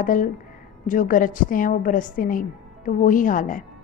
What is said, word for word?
बादल जो गरजते हैं वो बरसते नहीं, तो वही हाल है।